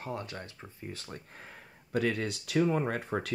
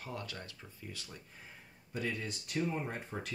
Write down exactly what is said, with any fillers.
apologize profusely. But it is two in one red for a two